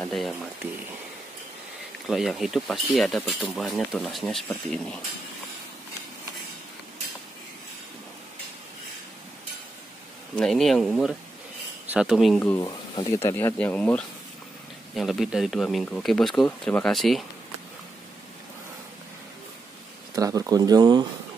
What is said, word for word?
ada yang mati. Kalau yang hidup pasti ada pertumbuhannya, tunasnya seperti ini. Nah, ini yang umur satu minggu. Nanti kita lihat yang umur yang lebih dari dua minggu. Oke bosku, terima kasih telah berkunjung